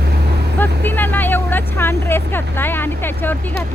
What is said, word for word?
भक्तीनं ना एवढा छान ड्रेस घातलाय आणि त्याच्यावरती घातला